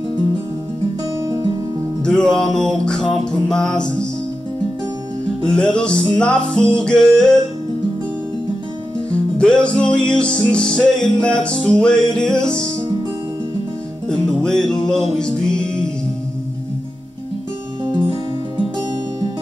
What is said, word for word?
There are no compromises. Let us not forget, there's no use in saying that's the way it is and the way it'll always be.